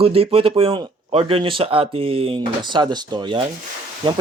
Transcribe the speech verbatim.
Good day po, ito po yung order nyo sa ating Lazada store. Yan. Yan po